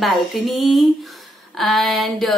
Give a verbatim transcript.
balcony, and uh,